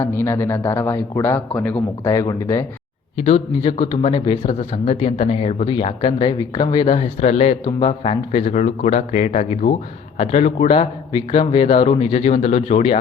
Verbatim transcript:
ನೀನಾ ದಿನ ಧಾರಾವಾಹಿ ಕೂಡ ಕೊನೆಗೂ ಮುಕ್ತಾಯಗೊಂಡಿದೆ. ಇದು ನಿಜಕ್ಕೂ ತುಂಬಾ ಬೇಸರದ ಸಂಗತಿ ಅಂತಲೇ ಹೇಳ್ಬೋದು. ಯಾಕಂದರೆ ವಿಕ್ರಮ್ ವೇದ ಹೆಸರಲ್ಲೇ ತುಂಬ ಫ್ಯಾನ್ ಪೇಜ್ಗಳು ಕೂಡ ಕ್ರಿಯೇಟ್ ಆಗಿದ್ವು. ಅದರಲ್ಲೂ ಕೂಡ ವಿಕ್ರಮ್ ವೇದ ಅವರು ನಿಜ ಜೀವನದಲ್ಲೂ ಜೋಡಿ